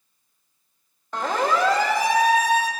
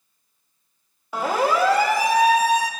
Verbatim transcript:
(no speech)